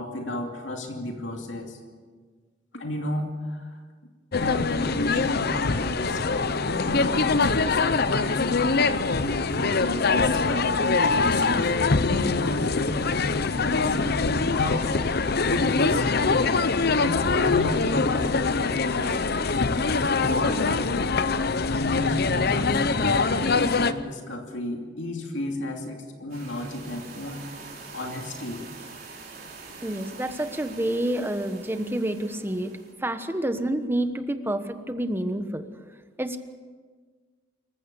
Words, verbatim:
without rushing the process. And you know, Che schifo, ma pensava che il letto, vero, stare discovery, each phase has its own logic and own honesty. Yes, that's such a way, uh, gently way to see it. Fashion doesn't need to be perfect to be meaningful. It's